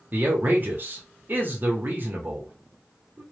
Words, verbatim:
The outrageous is the reasonable.